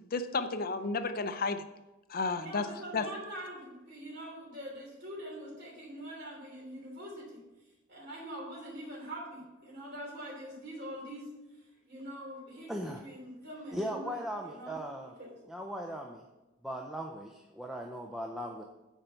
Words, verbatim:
This is something I'm never gonna hide it. Uh, Yeah, that's because that's one time, you know, the, the student was taking Nuer language in university, and I know I wasn't even happy. You know, that's why there's these all these, you know, hate between them and Yeah, White Nuer. You Army. know, Uh, because yeah, White Army. About language, what I know about language.